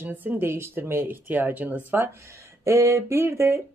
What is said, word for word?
değiştirmeye ihtiyacınız var. Ee, bir de